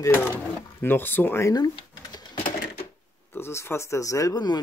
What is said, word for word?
Wir noch so einen. Das ist fast derselbe, nur